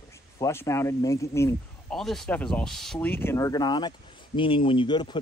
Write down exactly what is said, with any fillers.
Flush mounted, meaning all this stuff is all sleek and ergonomic, meaning when you go to put